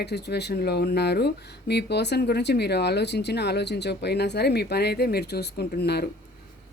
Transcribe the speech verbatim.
సిచ్యువేషన్లో ఉన్నారు. మీ పర్సన్ గురించి మీరు ఆలోచించినా ఆలోచించకపోయినా సరే మీ పని అయితే మీరు చూసుకుంటున్నారు.